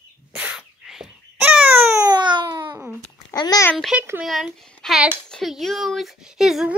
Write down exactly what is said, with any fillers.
And then Pikmin has to use his